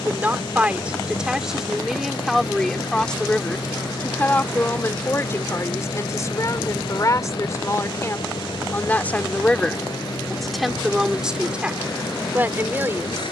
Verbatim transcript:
would not fight, detached his Numidian cavalry across the river to cut off the Roman foraging parties and to surround and harass their smaller camp on that side of the river, and to tempt the Romans to attack. But Aemilius,